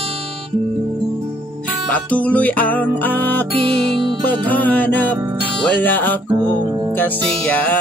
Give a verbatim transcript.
Patuloy ang aking paghanap, wala akong kasiyahan.